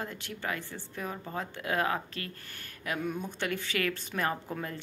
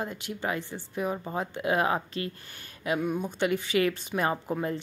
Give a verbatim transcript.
बहुत अच्छी प्राइसेस पे और बहुत आपकी मुख्तलिफ शेप्स में आपको मिल